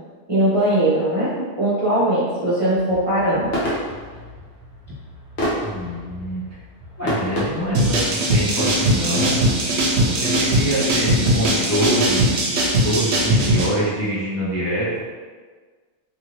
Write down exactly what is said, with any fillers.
ir no banheiro, né? Pontualmente, se você não for parando. Mas não é tempo assim, não. Você queria ter uns doze, doze, quinze horas dirigindo direto.